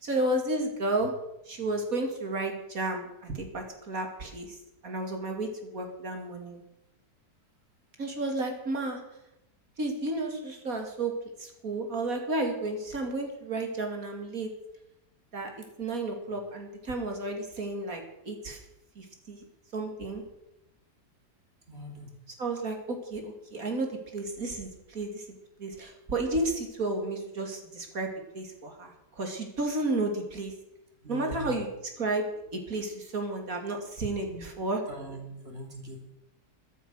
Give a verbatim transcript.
So there was this girl, she was going to write jam at a particular place, and I was on my way to work that morning. And she was like, Ma, please, do you know so so and so pl- school? I was like, where are you going? She said, I'm going to write jam and I'm late. That it's nine o'clock and the time was already saying like eight fifty something. Wow. So I was like, okay, okay, I know the place. This is the place. This is the place. But it didn't sit well with me to just describe the place for her because she doesn't know the place. No matter how you describe a place to someone that I've not seen it before, Time for them to get.